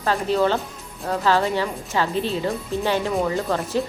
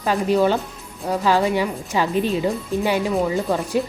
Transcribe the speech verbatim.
പകുതിയോളം ഭാഗം ഞാൻ ചകിരി ഇടും. പിന്നെ അതിൻ്റെ മുകളിൽ കുറച്ച്